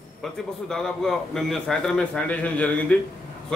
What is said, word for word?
ప్రతి బస్సు దాదాపుగా మేము సాయంత్రమే శానిటైజేషన్ జరిగింది.